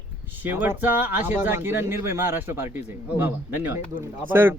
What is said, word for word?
शेवटचा आशेचा किरण निर्भय महाराष्ट्र पार्टीचे. बाबा धन्यवाद सर.